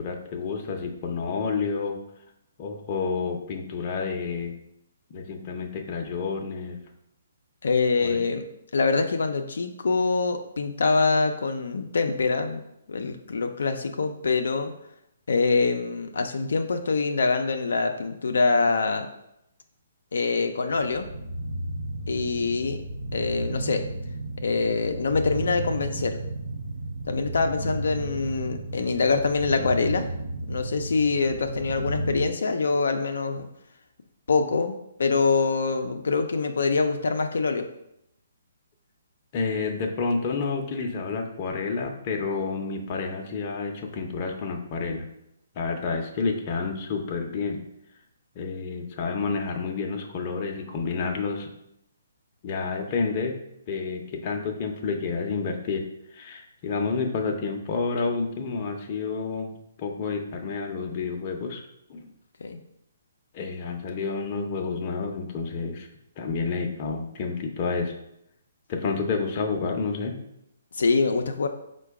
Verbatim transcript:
pintura te gusta, si con óleo o, o pintura de, de simplemente crayones o de... Eh, la verdad es que cuando chico pintaba con témpera, el- lo clásico, pero eh, hace un tiempo estoy indagando en la pintura eh, con óleo y eh, no sé, eh, no me termina de convencer. También estaba pensando en, en indagar también en la acuarela. No sé si eh, tú has tenido alguna experiencia, yo al menos poco, pero creo que me podría gustar más que el óleo. Eh, de pronto no he utilizado la acuarela, pero mi pareja sí ha hecho pinturas con acuarela. La verdad es que le quedan súper bien. Eh, sabe manejar muy bien los colores y combinarlos. Ya depende de qué tanto tiempo le quieras invertir. Digamos, mi pasatiempo ahora último ha sido un poco dedicarme a los videojuegos. Ok. Eh, han salido unos juegos nuevos, entonces también le he dedicado tiempito a eso. De pronto te gusta jugar, no sé. Sí, me gusta jugar.